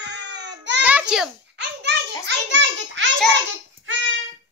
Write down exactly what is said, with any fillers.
Dodge him. I dodge it. I dodge it. I dodge it.